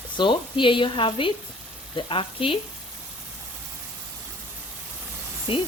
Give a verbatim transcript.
So here you have it, the ackee. See,